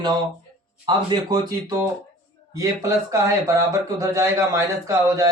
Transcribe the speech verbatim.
नौ। अब देखो जी, तो ये प्लस का है बराबर के उधर जाएगा माइनस का हो जाएगा।